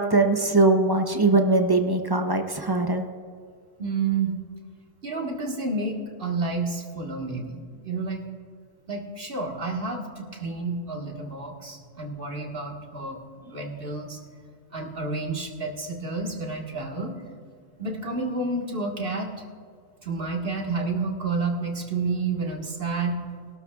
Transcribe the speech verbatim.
Them so much even when they make our lives harder. Mm, you know, because they make our lives fuller, maybe. You know, like, like sure, I have to clean a litter box and worry about uh, vet bills and arrange pet sitters when I travel. But coming home to a cat, to my cat, having her curl up next to me when I'm sad,